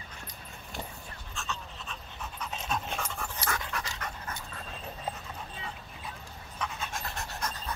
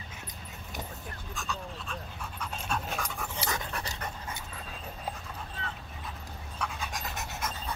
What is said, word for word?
(no speech)